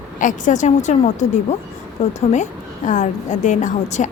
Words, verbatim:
এক চা চামচের মতো দিব প্রথমে, আর দেন হচ্ছে